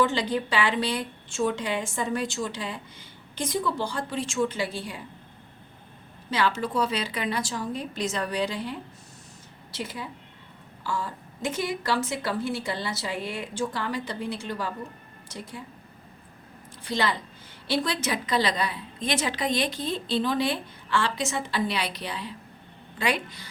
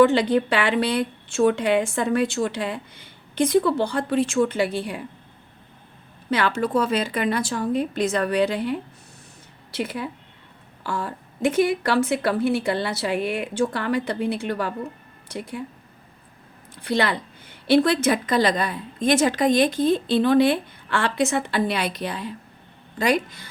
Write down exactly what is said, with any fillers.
चोट लगी है, पैर में चोट है, सर में चोट है, किसी को बहुत बुरी चोट लगी है, मैं आप लोग को अवेयर करना चाहूँगी, प्लीज़ अवेयर रहें, ठीक है। और देखिए कम से कम ही निकलना चाहिए, जो काम है तभी निकलो बाबू, ठीक है। फ़िलहाल इनको एक झटका लगा है, ये झटका ये कि इन्होंने आपके साथ अन्याय किया है, राइट।